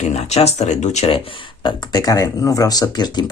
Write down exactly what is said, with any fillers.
prin această reducere pe care nu vreau să pierd timp